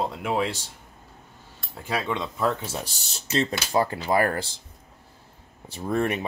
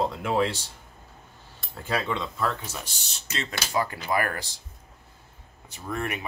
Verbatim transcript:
all the noise. I can't go to the park because that stupid fucking virus. It's ruining my